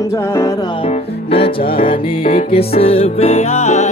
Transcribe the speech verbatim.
न जाने किस पे